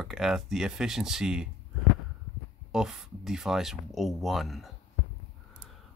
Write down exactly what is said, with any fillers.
look at the efficiency of device zero one.